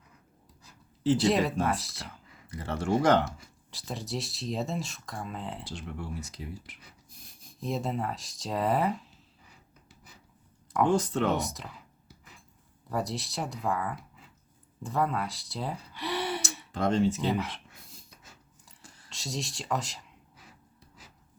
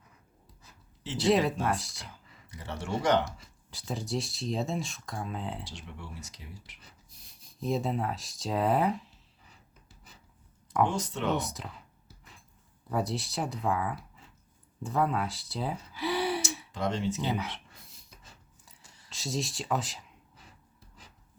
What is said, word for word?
I dziewiętnaście. Gra druga. czterdzieści jeden szukamy. Czyżby był Mickiewicz? jedenaście. O, lustro. lustro. dwadzieścia dwa. dwanaście. Prawie Mickiewicz. Nie ma. trzydzieści osiem.